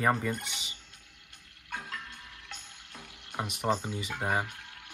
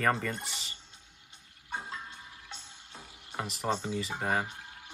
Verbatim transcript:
the ambience and still have the music there.